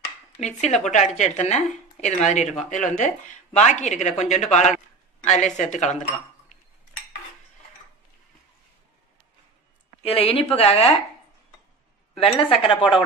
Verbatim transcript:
மிக்சியில் போட்டு அடித்து எடுத்தோன்னே இது மாதிரி இருக்கும். இதில் வந்து பாக்கி இருக்கிற கொஞ்சோண்டு பால் அதிலே சேர்த்து கலந்துக்கலாம். இதில் இனிப்புக்காக வெள்ளை சர்க்கரை போட